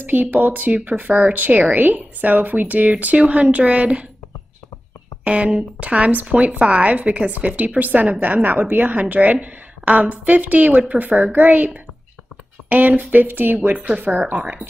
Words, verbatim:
people to prefer cherry. So if we do two hundred and times zero point five, because fifty percent of them, that would be one hundred. Um, fifty would prefer grape, and fifty would prefer orange.